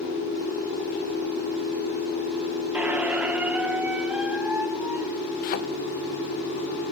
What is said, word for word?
(no speech)